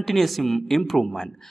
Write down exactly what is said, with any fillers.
continuous improvement.